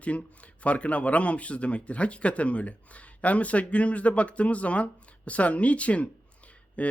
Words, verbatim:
farkına varamamışız demektir. Hakikaten böyle. Yani mesela günümüzde baktığımız zaman mesela niçin